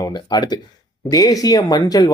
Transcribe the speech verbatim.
ஒன்று. அடுத்து தேசிய மஞ்சள்